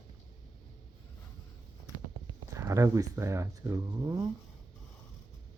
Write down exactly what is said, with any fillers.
잘하고 있어요. 아주.